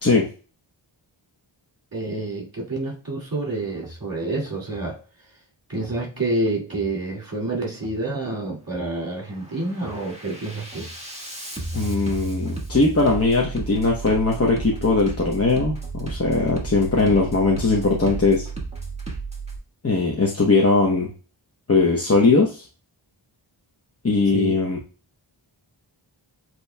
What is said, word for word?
Sí. Eh, ¿qué opinas tú sobre, sobre eso? O sea, ¿piensas que, que fue merecida para Argentina o qué piensas tú? Mm, sí, para mí Argentina fue el mejor equipo del torneo. O sea, siempre en los momentos importantes eh, estuvieron pues sólidos. Y Sí, mm,